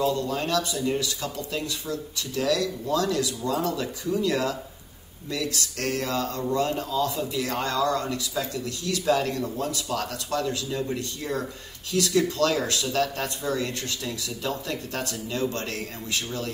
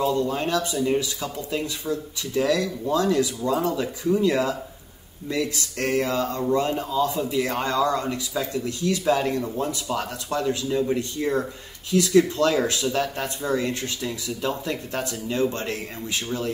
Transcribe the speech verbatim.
all the lineups, I noticed a couple things for today. One is Ronald Acuna makes a, uh, a run off of the I R unexpectedly. He's batting in the one spot. That's why there's nobody here. He's a good player, so that, that's very interesting. So don't think that that's a nobody, and we should really